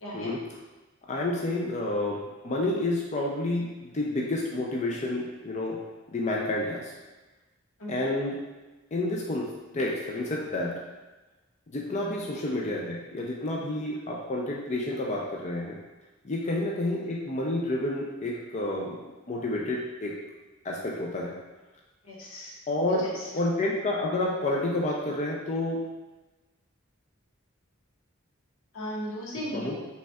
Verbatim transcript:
Mhm. I'm saying uh, money is probably the biggest motivation, you know, the mankind has. And in this context, having said that, जितना भी social media है या जितना भी आप content creation का बात कर रहे हैं, ये कहीं न कहीं एक मनी ड्रिवन एक मोटिवेटेड एक एस्पेक्ट होता है। और कंटेंट का अगर आप क्वालिटी का बात कर रहे हैं तो हेलो?